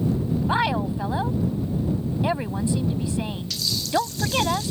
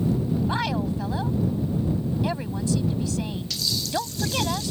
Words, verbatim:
Bye, old fellow. Everyone seemed to be saying, don't forget us.